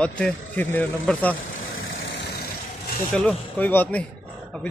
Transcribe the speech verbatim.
थे, फिर मेरा नंबर था, तो चलो कोई बात नहीं।